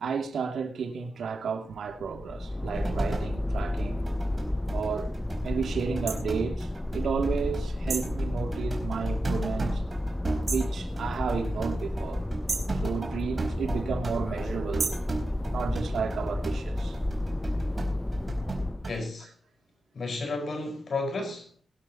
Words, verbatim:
I started keeping track of my progress, like writing, tracking, or maybe sharing updates. It always helped me notice my improvements, which I have ignored before. So dreams it become more measurable, not just like our wishes. Yes. Measurable progress?